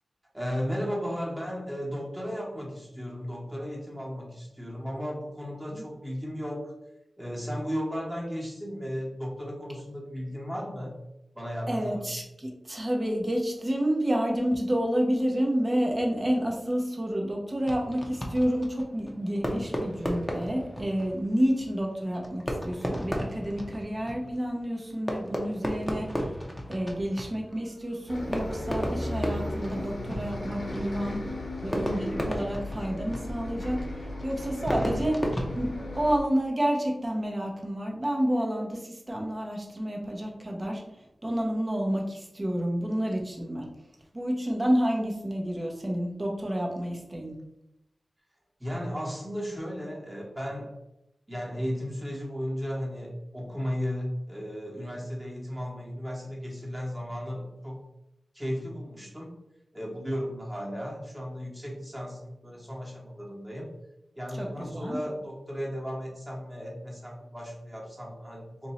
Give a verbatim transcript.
Ee, Merhaba Bahar, ben e, doktora yapmak istiyorum, doktora eğitim almak istiyorum ama bu konuda çok bilgim yok. Ee, sen bu yollardan geçtin mi? Doktora konusunda bir bilgin var mı? Bana yardımcı Evet, olabilir. tabii geçtim, yardımcı da olabilirim ve en en asıl soru doktora yapmak istiyorum. Çok geniş bir cümle. Ee, niçin doktora yapmak istiyorsun? Bir akademik kariyer planlıyorsun ve bunun üzerine e, gelişmek mi istiyorsun? Yoksa iş hayatında doktora yapmak ilham ve öncelik olarak fayda mı sağlayacak? Yoksa sadece o alana gerçekten merakım var. Ben bu alanda sistemli araştırma yapacak kadar donanımlı olmak istiyorum. Bunlar için mi? Bu üçünden hangisine giriyor senin doktora yapma isteğin? Yani aslında şöyle, e, ben yani eğitim süreci boyunca hani okumayı, e, üniversitede eğitim almayı, üniversitede geçirilen zamanı çok keyifli bulmuştum. E, buluyorum da hala. Şu anda yüksek lisansın böyle son aşamalarındayım. Yani Çok bundan güzel. sonra doktoraya devam etsem mi, etmesem mi, başvuru yapsam mı? Hani bu konu